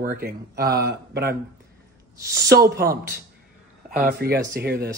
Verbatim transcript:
working. Uh, but I'm so pumped uh, for you guys to hear this.